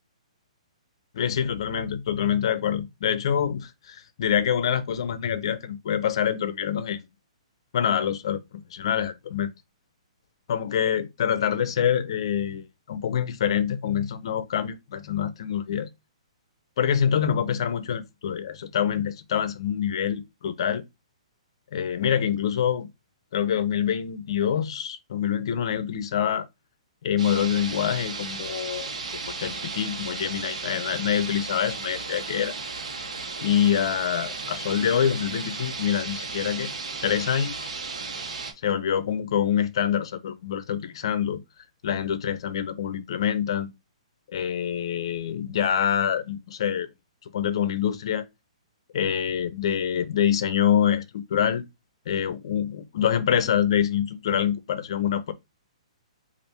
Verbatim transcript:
Sí, sí, totalmente, totalmente de acuerdo. De hecho, diría que una de las cosas más negativas que nos puede pasar es dormirnos en, bueno, a los, a los profesionales actualmente. Como que tratar de ser eh, un poco indiferentes con estos nuevos cambios, con estas nuevas tecnologías, porque siento que nos va a pesar mucho en el futuro ya. Eso está, aument- esto está avanzando a un nivel brutal. Eh, mira que incluso creo que dos mil veintidós, dos mil veintiuno nadie utilizaba eh, modelos de lenguaje como, como ChatGPT, como Gemini, nadie, nadie utilizaba eso, nadie sabía qué era. Y a, a sol de hoy, dos mil veinticinco, mira, ni siquiera que tres años, se volvió como que un estándar, o sea, todo el mundo lo está utilizando, las industrias están viendo cómo lo implementan, eh, ya, no sé, suponte tú una industria eh, de, de diseño estructural, eh, un- dos empresas de diseño estructural en comparación, una, pues,